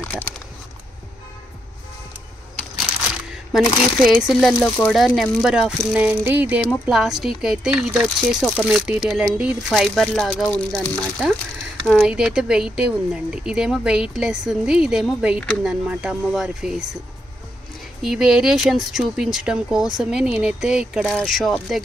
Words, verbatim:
మనకి ఫేసులలో కూడా number of ఉన్నాయండి. ఇదేమో ప్లాస్టిక్ అయితే, ఇది వచ్చేసి ఒక మెటీరియల్ అండి, ఇది ఫైబర్ లాగా ఉందన్నమాట. ఇదైతే వెయిటే ఉందండి. ఇదేమో వెయిట్ లెస్ ఉంది, ఇదేమో వెయిట్ ఉందన్నమాట అమ్మవారి ఫేస్. ఈ వేరియేషన్స్ చూపించడం కోసమే నేనైతే ఇక్కడ షాప్ దగ్గర